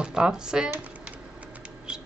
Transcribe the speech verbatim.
Tacy.